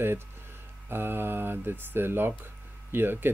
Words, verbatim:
said uh, that's the log here. Okay,